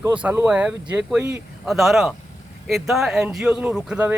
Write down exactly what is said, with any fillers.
ਕੋ ਸਾਨੂੰ ਆਇਆ ਵੀ ਜੇ ਕੋਈ ਅਦਾਰਾ ਇਦਾਂ ਐਨ ਜੀ ਓਜ਼ ਨੂੰ ਰੁੱਖ ਦੇਵੇ